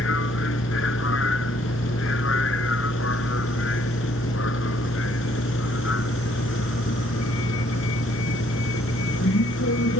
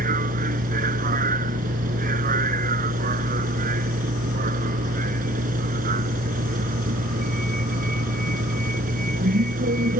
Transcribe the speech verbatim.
(no speech)